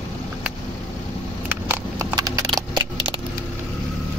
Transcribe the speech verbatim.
(no speech)